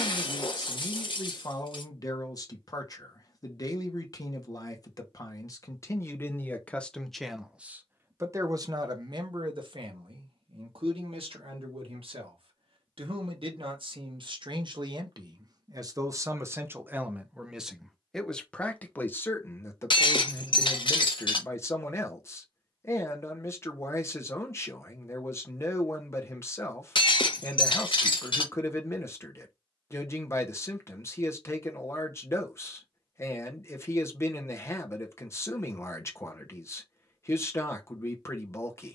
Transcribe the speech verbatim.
In the weeks immediately following Daryl's departure, the daily routine of life at the Pines continued in the accustomed channels. But there was not a member of the family, including Mister Underwood himself, to whom it did not seem strangely empty, as though some essential element were missing. It was practically certain that the poison had been administered by someone else, and on Mister Wise's own showing there was no one but himself and the housekeeper who could have administered it. Judging by the symptoms, he has taken a large dose, and if he has been in the habit of consuming large quantities, his stock would be pretty bulky.